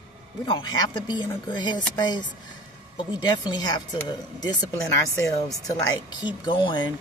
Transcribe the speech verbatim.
we don't have to be in a good headspace, but we definitely have to discipline ourselves to like keep going